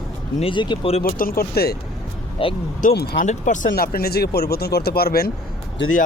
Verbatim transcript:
নিজেকে পরিবর্তন করতে একদম হান্ড্রেড পারসেন্ট আপনি নিজেকে পরিবর্তন করতে পারবেন যদি